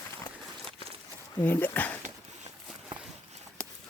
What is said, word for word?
And